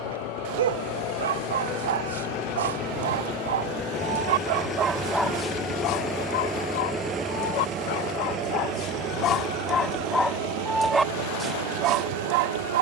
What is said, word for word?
(no speech)